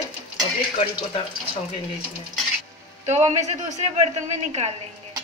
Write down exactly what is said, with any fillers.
और ये कड़ी पत्ता छौंकेंगे इसमें, तो अब हम इसे दूसरे बर्तन में निकाल लेंगे।